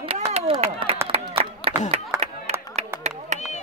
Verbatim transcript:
Bravo!